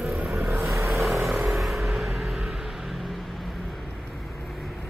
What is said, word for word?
(no speech)